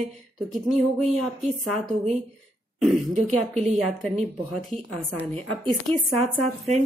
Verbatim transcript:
तो कितनी हो गई आपकी, सात हो गई, जो कि आपके लिए याद करनी बहुत ही आसान है। अब इसके साथ साथ फ्रेंड